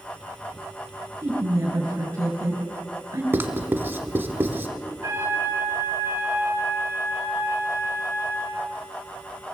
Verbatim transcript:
Never forget it.